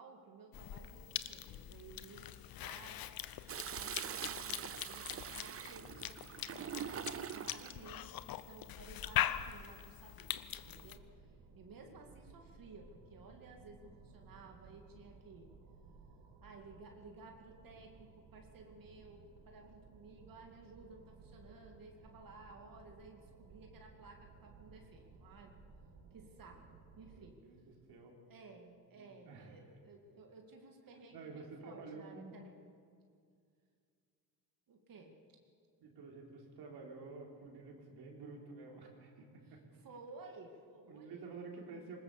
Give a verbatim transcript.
Ligar para o técnico, parceiro meu, que trabalhava junto comigo, ah, me ajuda, não tá funcionando, aí ficava lá horas, aí descobria que era a placa que estava com defeito. Ai, que saco, enfim. É, é, eu, eu tive uns perrengues não, bem fortes na área técnica. O quê? E pelo jeito você trabalhou com Linux bem bruto mesmo. Foi, foi. O Linux tá falando que parecia